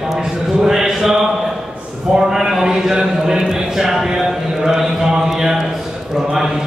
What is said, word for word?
Mister Tuheso, the former Norwegian Olympic champion in the running con event from nineteen